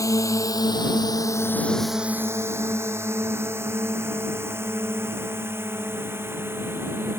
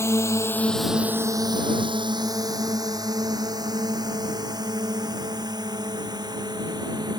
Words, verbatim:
(no speech)